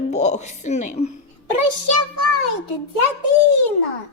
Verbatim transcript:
Бог з ним. Прощавайте, дядино!